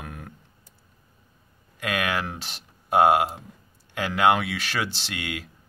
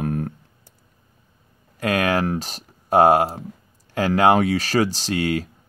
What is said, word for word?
Um, and uh, and now you should see